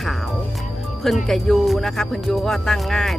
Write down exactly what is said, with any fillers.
ขาวเพิ่นกะยูนะคะเพิ่นยูก็ตั้งง่าย